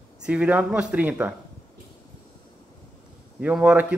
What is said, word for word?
se virando nos trinta. E eu moro aqui